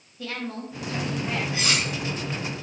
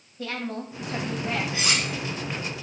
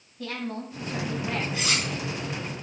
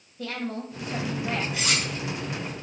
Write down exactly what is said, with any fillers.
The animal is heavily wrecked.